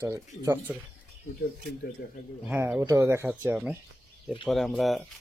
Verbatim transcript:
চকচকটার চকচক হ্যাঁ ওটাও দেখাচ্ছি আমি। এরপরে আমরা